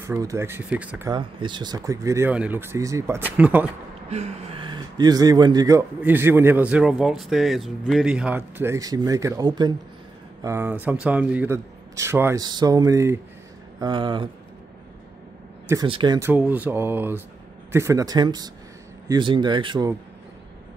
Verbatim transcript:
through to actually fix the car. It's just a quick video and it looks easy, but not. Usually when you go, usually when you have a zero volts there, it's really hard to actually make it open. Uh, sometimes you gotta try so many uh, different scan tools or different attempts using the actual